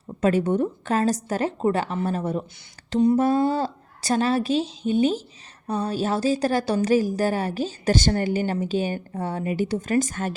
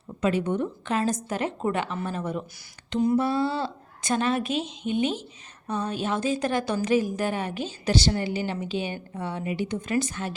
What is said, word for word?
ಪಡಿಬೋದು, ಕಾಣಿಸ್ತಾರೆ ಕೂಡ ಅಮ್ಮನವರು. ತುಂಬ ಚೆನ್ನಾಗಿ ಇಲ್ಲಿ ಯಾವುದೇ ಥರ ತೊಂದರೆ ಇಲ್ದರಾಗಿ ದರ್ಶನ ಇಲ್ಲಿ ನಮಗೆ ನಡೀತು ಫ್ರೆಂಡ್ಸ್. ಹಾಗೆ